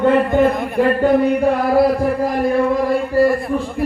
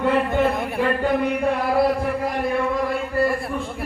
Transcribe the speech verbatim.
గడ్డ మీద అరాచకాలు ఎవరైతే సృష్టి